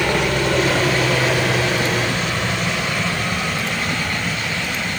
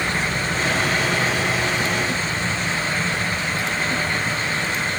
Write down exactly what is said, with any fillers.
(no speech)